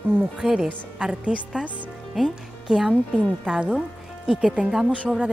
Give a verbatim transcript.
mujeres artistas ¿eh? que han pintado y que tengamos obra de